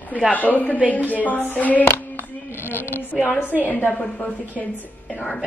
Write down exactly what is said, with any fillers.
We got both the big kids. We honestly end up with both the kids in our bed.